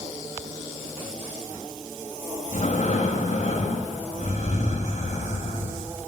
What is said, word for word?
(no speech)